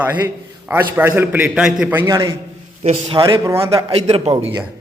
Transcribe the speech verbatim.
ਆਹੇ ਆ ਸਪੈਸ਼ਲ ਪਲੇਟਾਂ ਇੱਥੇ ਪਈਆਂ ਨੇ ਤੇ ਸਾਰੇ ਪ੍ਰਬੰਧ ਆ। ਇੱਧਰ ਪੌੜੀ ਆ